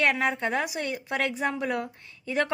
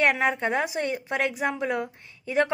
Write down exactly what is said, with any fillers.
అన్నారు కదా. So for example ఇదొక